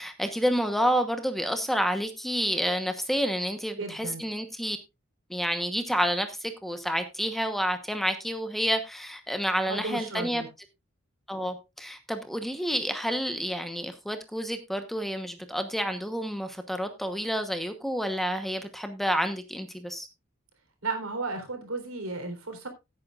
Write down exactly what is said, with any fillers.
أكيد الموضوع برضه بيأثّر عليكِ آآ نفسيًا، إن أنتِ بتحسّي جدًا. إن أنتِ يعني جيتِ على نفسِك وساعدتيها وقعدتيها معاكِ وهي م على بعد الناحية مشروع التانية البيت. بت آه. طب قولي لي هل يعني إخوات جوزِك برضه هي مش بتقضّي عندهم فترات طويلة زيّكم والّا هي بتحب عندِك أنتِ بس؟ لأ، ما هو إخوات جوزي الفرصة